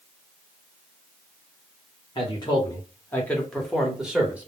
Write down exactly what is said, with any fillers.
Had you told me, I could have performed the service